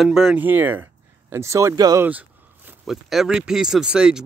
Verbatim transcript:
sunburn here. And so it goes with every piece of sage